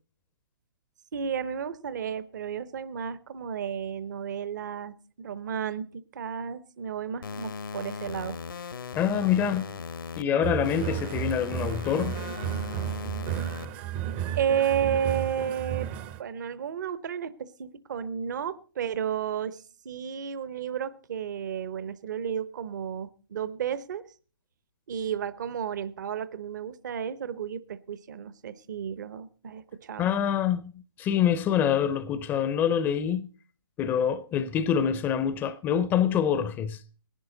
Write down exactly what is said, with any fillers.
Sí, a mí me gusta leer, pero yo soy más como de novelas románticas, me voy más como por ese lado. Ah, mira. ¿Y ahora a la mente se te viene algún autor? Eh, bueno, algún autor en específico no, pero sí un libro que, bueno, se lo he leído como dos veces y va como orientado a lo que a mí me gusta es Orgullo y Prejuicio, no sé si lo has escuchado. Ah, sí, me suena de haberlo escuchado. No lo leí, pero el título me suena mucho. Me gusta mucho Borges.